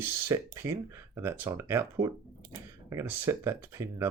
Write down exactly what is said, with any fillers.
set pin, and that's on output. I'm going to set that to pin number